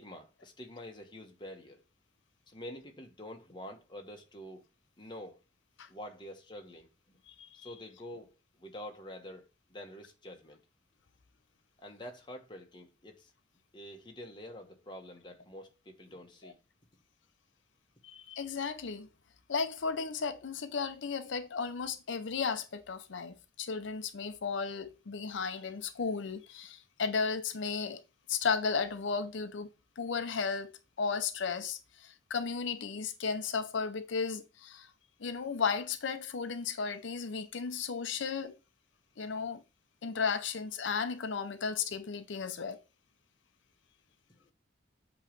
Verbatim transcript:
stigma. The stigma is a huge barrier. So many people don't want others to know what they are struggling. So they go without rather than risk judgment. And that's heartbreaking. It's a hidden layer of the problem that most people don't see. Exactly. Like food inse- insecurity affect almost every aspect of life. Children may fall behind in school. Adults may struggle at work due to poor health or stress. Communities can suffer because you know widespread food insecurities weaken social you know interactions and economical stability as well.